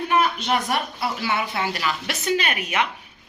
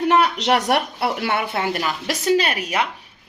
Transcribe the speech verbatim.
عندنا جزر او المعروفه عندنا بالسناريه،